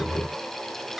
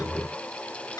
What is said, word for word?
(no speech)